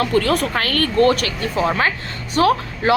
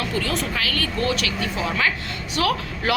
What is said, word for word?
புரியும். So kindly go check தி format. So